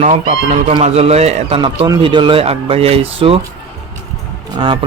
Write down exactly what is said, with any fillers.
আপোনালোকৰ মাজলৈ এটা নতুন ভিডিঅ' লৈ আগবাঢ়ি আহিছোঁ।